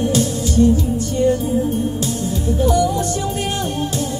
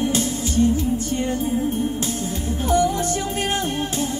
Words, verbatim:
心间，好想了解。